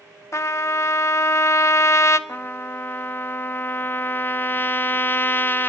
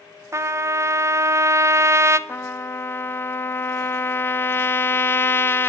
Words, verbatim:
(no speech)